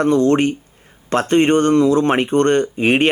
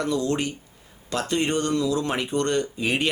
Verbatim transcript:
ഓടി പത്തും ഇരുപതും നൂറും മണിക്കൂർ ഇ ഡി